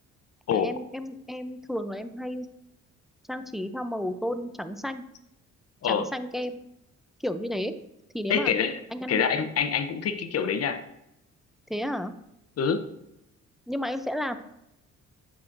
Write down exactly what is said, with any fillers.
Thì em Ồ, em em thường là em hay trang trí theo màu tôn trắng xanh, ồ. trắng xanh kem, kiểu như thế. Thì nếu Ê, mà kể ra, anh kể ra ăn, anh anh anh cũng thích cái kiểu đấy nha. thế hả? Ừ. Nhưng mà em sẽ làm